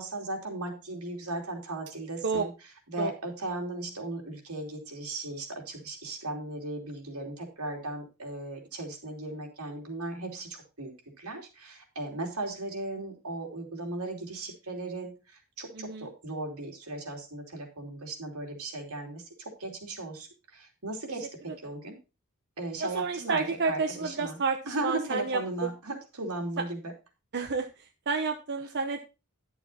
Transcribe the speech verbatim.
Sen zaten maddi büyük zaten tatildesin Çok, ve çok. öte yandan, işte, onun ülkeye getirişi, işte, açılış işlemleri, bilgilerin tekrardan, eee, içerisine girmek, yani, bunlar hepsi çok büyük yükler. Eee, mesajların, o uygulamalara giriş şifrelerin çok Hı çok zo hı. zor bir süreç aslında telefonun başına böyle bir şey gelmesi. Çok geçmiş olsun. Nasıl geçti Teşekkür peki ederim. o gün? Eee, Ya, şey sonra, yaptın işte, mı erkek erkek arkadaşımla biraz arkadaşına? tartışma, "Sen yaptın." Telefonuna tutunma gibi. "Sen yaptın, sen et"